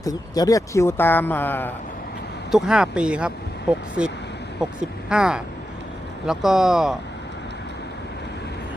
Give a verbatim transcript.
ถึงจะเรียกคิวตามทุกห้าปีครับหกสิบ หกสิบห้าแล้วก็